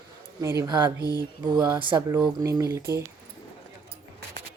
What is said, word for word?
मेरी भाभी बुआ सब लोग ने मिल के